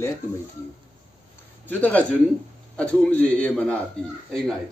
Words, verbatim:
และตัวไม่ทีจุดตะกันจุนอธุมเจเอมานาตีไอ้ไง